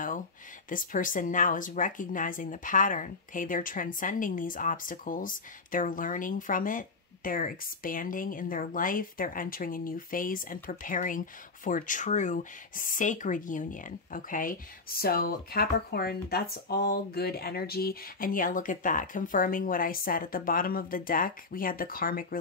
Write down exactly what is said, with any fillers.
This person now is recognizing the pattern. Okay, they're transcending these obstacles. They're learning from it. They're expanding in their life. They're entering a new phase and preparing for true sacred union. Okay, so Capricorn, that's all good energy. And yeah, look at that, confirming what I said at the bottom of the deck. We had the karmic relationship.